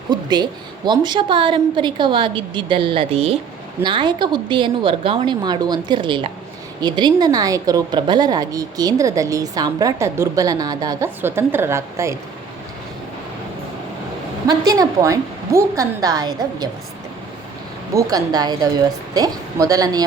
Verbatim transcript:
ಹುದ್ದೆ ವಂಶಪಾರಂಪರಿಕವಾಗಿದ್ದಿದ್ದಲ್ಲದೆ ನಾಯಕ ಹುದ್ದೆಯನ್ನು ವರ್ಗಾವಣೆ ಮಾಡುವಂತಿರಲಿಲ್ಲ. ಇದರಿಂದ ನಾಯಕರು ಪ್ರಬಲರಾಗಿ ಕೇಂದ್ರದಲ್ಲಿ ಸಾಮ್ರಾಟ ದುರ್ಬಲನಾದಾಗ ಸ್ವತಂತ್ರರಾಗ್ತಾ ಇದ್ರು. ಮತ್ತಿನ ಪಾಯಿಂಟ್ ಭೂ ಕಂದಾಯದ ವ್ಯವಸ್ಥೆ. ಭೂ ಕಂದಾಯದ ವ್ಯವಸ್ಥೆ ಮೊದಲನೆಯ